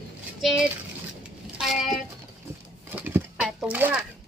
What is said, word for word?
เจ็ดแปดแปดตัว